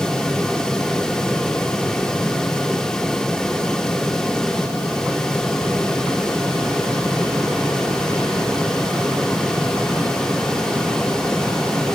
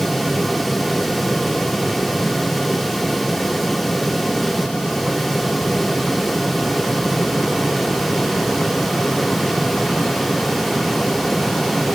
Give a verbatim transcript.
(no speech)